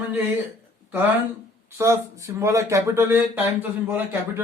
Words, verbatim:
म्हणजे करंटचा सिम्बॉल आहे कॅपिटल ए, टाइमचा सिम्बॉल आहे कॅपिटल